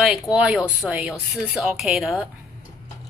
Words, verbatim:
所以锅有水有湿是 OK 的。